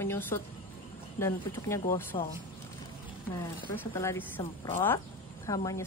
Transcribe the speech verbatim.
menyusut dan pucuknya gosong. Nah, terus setelah disemprot, hamanya